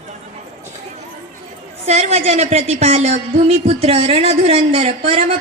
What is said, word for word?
सर्वजन प्रतिपालक भूमिपुत्र रणधुरंदर परम